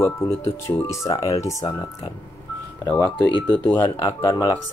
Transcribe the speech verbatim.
dua puluh tujuh Israel diselamatkan. Pada waktu itu Tuhan akan melaksanakan